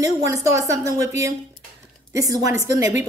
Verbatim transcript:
new, want to start something with you. This is one that's feeling that reaper